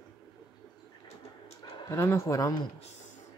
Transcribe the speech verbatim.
Ahora mejoramos.